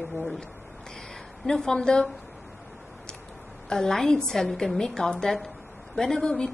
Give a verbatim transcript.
volt. You know, from the uh, line itself, you can make out that whenever we